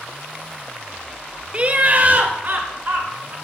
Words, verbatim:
(no speech)